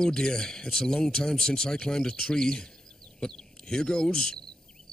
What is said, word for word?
Oh dear, it's a long time since I climbed a tree, but here goes.